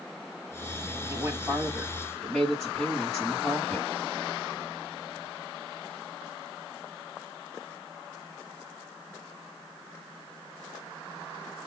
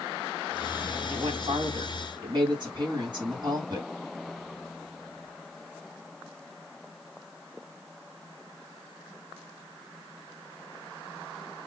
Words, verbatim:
He went farther. It made its appearance in the pulpit.